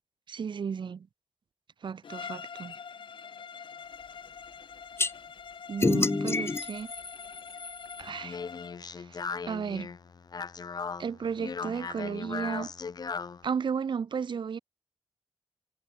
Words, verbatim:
Sí, sí, sí. Facto, facto. No, pero es que, ay, Maybe you should die a in ver, here. After all, el you proyecto don't de have anywhere ecología, else to go. aunque bueno, pues yo vi